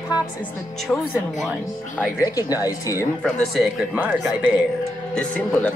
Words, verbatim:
Pops is the chosen one. I recognized him from the sacred mark I bear, the symbol of